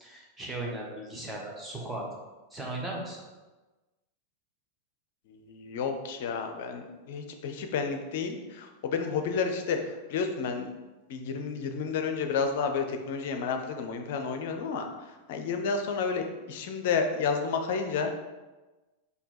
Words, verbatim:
Şey oynarım bilgisayarda. Squat. Sen oynar mısın? Yok ya, ben hiç hiç benlik değil. O benim hobiler işte, biliyorsun ben bir yirmi yirmimden önce biraz daha böyle teknolojiye meraklıydım. Oyun falan oynuyordum ama hani yirmiden sonra öyle işim de yazılıma kayınca